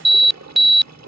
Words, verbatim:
(no speech)